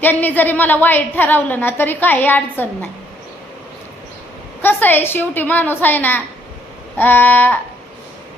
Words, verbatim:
त्यांनी जरी मला वाईट ठरवलं ना तरी काही अडचण नाही. कसं आहे शेवटी माणूस आहे ना